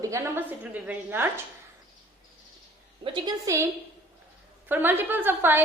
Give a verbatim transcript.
bigger numbers it will be very large. But you can see for multiples of five